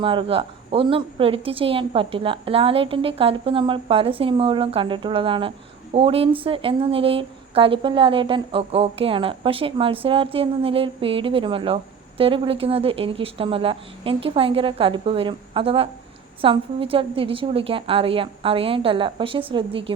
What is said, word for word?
മാറുക ഒന്നും പ്രെഡിക്റ്റ് ചെയ്യാൻ പറ്റില്ല. ലാലേട്ടൻ്റെ കലിപ്പ് നമ്മൾ പല സിനിമകളിലും കണ്ടിട്ടുള്ളതാണ്. ഓഡിയൻസ് എന്ന നിലയിൽ കലിപ്പൻ ലാലേട്ടൻ ഓക്കെയാണ്. പക്ഷേ മത്സരാർത്ഥി എന്ന നിലയിൽ പേടി വരുമല്ലോ. തെറി വിളിക്കുന്നത് എനിക്കിഷ്ടമല്ല. എനിക്ക് ഭയങ്കര കലിപ്പ് വരും. അഥവാ സംഭവിച്ചാൽ തിരിച്ചു വിളിക്കാൻ അറിയാം അറിയാനിട്ടല്ല, പക്ഷേ ശ്രദ്ധിക്കും.